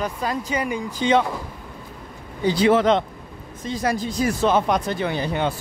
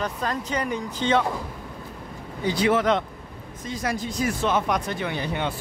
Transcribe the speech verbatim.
三千零七哦，以及我的 C 三七七刷发车九年前哦。